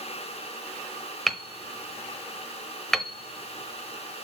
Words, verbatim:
(no speech)